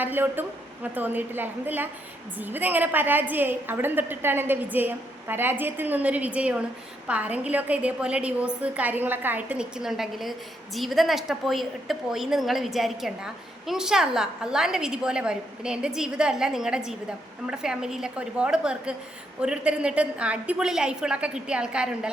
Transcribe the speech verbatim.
ആരിലോട്ടും തോന്നിയിട്ടില്ല. അൽഹംദുലില്ലാ ജീവിതം എങ്ങനെ പരാജയമായി, അവിടെ തൊട്ടിട്ടാണ് എൻ്റെ വിജയം. പരാജയത്തിൽ നിന്നൊരു വിജയമാണ്. അപ്പോൾ ആരെങ്കിലുമൊക്കെ ഇതേപോലെ ഡിവോഴ്സ് കാര്യങ്ങളൊക്കെ ആയിട്ട് നിൽക്കുന്നുണ്ടെങ്കിൽ ജീവിതം നഷ്ടപ്പോയിട്ട് പോയി എന്ന് നിങ്ങൾ വിചാരിക്കേണ്ട. ഇൻഷാ അല്ലാ അള്ളാൻ്റെ വിധി പോലെ വരും. പിന്നെ എൻ്റെ ജീവിതമല്ല നിങ്ങളുടെ ജീവിതം. നമ്മുടെ ഫാമിലിയിലൊക്കെ ഒരുപാട് പേർക്ക് ഓരോരുത്തർ നിന്നിട്ട് അടിപൊളി ലൈഫുകളൊക്കെ കിട്ടിയ ആൾക്കാരുണ്ട്.